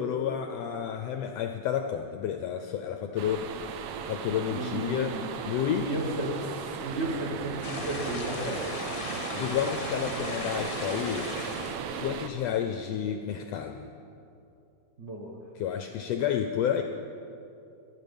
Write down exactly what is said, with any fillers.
Faturou a, a, a enfeitada da conta, beleza, ela, só, ela faturou, faturou no dia mil e digamos que ela tem aí quantos reais de mercado? Boa. Que eu acho que chega aí, por aí.